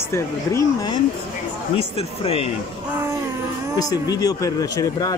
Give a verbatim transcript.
mister Green and mister Frank. Questo è il video per celebrare